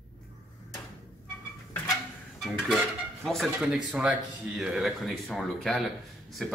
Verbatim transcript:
Donc, euh, pour cette connexion-là, qui est la connexion locale, c'est pas